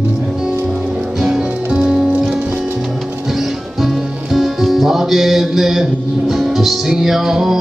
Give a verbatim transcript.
Forget them, sing your